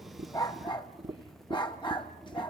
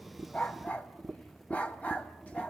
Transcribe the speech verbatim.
(no speech)